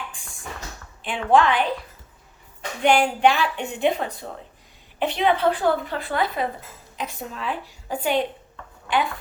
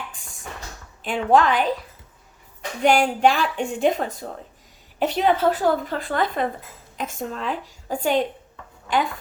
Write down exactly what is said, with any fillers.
X and Y, then that is a different story. If you have partial over partial f of x and y, let's say f